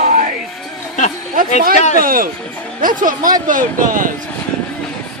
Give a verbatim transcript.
That's my boat. That's what my boat does.